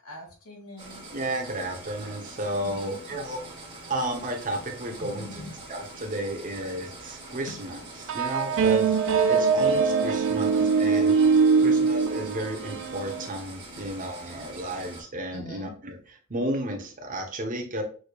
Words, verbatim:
Afternoon. Yeah, good afternoon. So, yes, um, our topic we're going to discuss today is Christmas. You know, 'cause it's almost Christmas, and Christmas is very important, you know, in our lives and in our Mm-hmm. moments, actually.